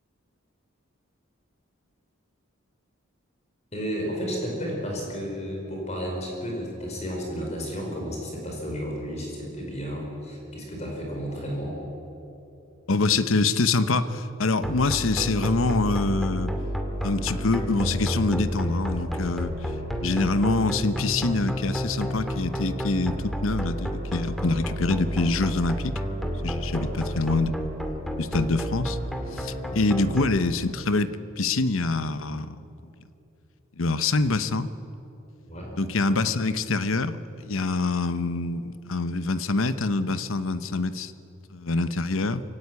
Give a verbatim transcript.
Et en fait, je t'appelle parce que pour parler un petit peu de ta séance de natation, comment ça s'est passé aujourd'hui, si c'était bien, qu'est-ce que tu as fait comme entraînement? Oh bah c'était c'était sympa. Alors moi c'est c'est vraiment euh, un petit peu bon c'est question de me détendre hein. Donc euh, généralement c'est une piscine euh, qui est assez sympa qui était qui est toute neuve là, de- qui est- qu'on a récupérée depuis les Jeux Olympiques. Parce que j'habite pas très loin de- du Stade de France. Et du coup elle est c'est une très belle piscine. Il y a il doit y avoir cinq bassins. Ouais. Donc il y a un bassin extérieur, il y a un, un vingt-cinq mètres, un autre bassin de vingt-cinq mètres à l'intérieur.